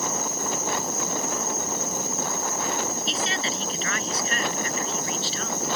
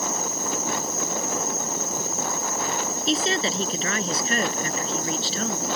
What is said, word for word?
He said that he could dry his coat after he reached home.